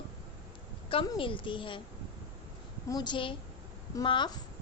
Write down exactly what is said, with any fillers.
कम मिलती है। मुझे माफ़